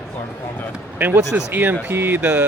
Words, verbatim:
And what's this E M P, the